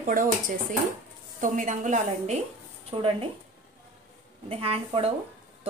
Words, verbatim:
పొడవు వచ్చేసి తొమ్మిది అంగుళాలండి. చూడండి, ఇది హ్యాండ్ పొడవు